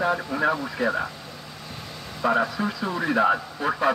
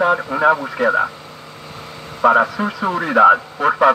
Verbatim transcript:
Una búsqueda. Para su seguridad, por favor.